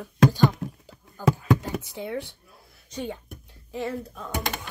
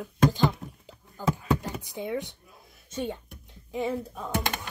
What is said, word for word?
the top of that stairs. So yeah, and um,